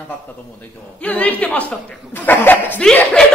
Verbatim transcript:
なかったと思うんで今日。いやできてましたって。できて